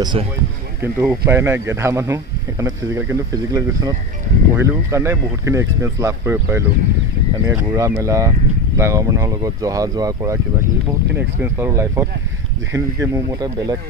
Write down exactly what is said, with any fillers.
আছে কিন্তু উপায় নাই গেধা মানুহ এখানে ফিজিক্যাল কিন্তু ফিজিক্যাল এডুকেশ্যনত পঢ়িলোঁ কাৰণে বহুতখিনি এক্সপিৰিয়েঞ্চ লাভ কৰিব পাৰিলোঁ এনেকৈ ঘূৰা মেলা ডাঙৰ মানুহৰ লগত জহা যোৱা কৰা কিবা কিবি বহুতখিনি এক্সপিৰিয়েঞ্চ পালোঁ লাইফত যিখিনি নেকি মোৰ মতে বেলেগ